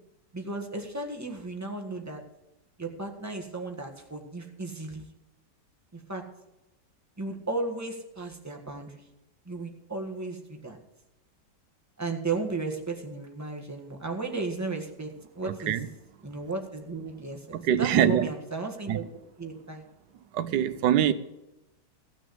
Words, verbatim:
Because especially if we now know that your partner is someone that forgive easily, in fact, you will always pass their boundary. You will always do that. And there won't be respect in the marriage anymore. And when there is no respect, what Okay. is you know what is really the essence? So Okay. that is what me I'm saying. I'm not saying that okay, fine. Okay. For me,